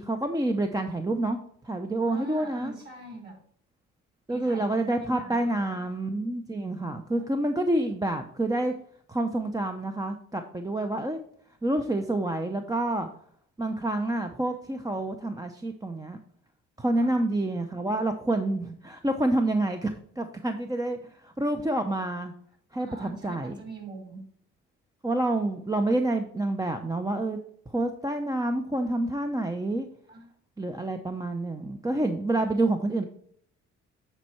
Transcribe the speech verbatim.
เขาก็มีบริการถ่ายรูปเนาะถ่ายวิดีโอให้ด้วยนะใช่แบบก็คือเราก็จะได้ภาพใต้น้ำจริงค่ะคือคือมันก็ดีอีกแบบคือได้ความทรงจำนะคะกลับไปด้วยว่าเอ้ยรูปสวยๆแล้วก็บางครั้งอ่ะพวกที่เขาทำอาชีพตรงเนี้ยเขาแนะนำดีนะคะว่าเราควรเราควรทำยังไงกับกับการที่จะได้รูปที่ออกมาให้ประทับใจจะมีมุมเพราะเราเราไม่ได้ในนางแบบเนาะว่าเออโพสใต้น้ำควรทำท่าไหนหรืออะไรประมาณหนึ่งก็เห็นเวลาไปดูของคนอื่น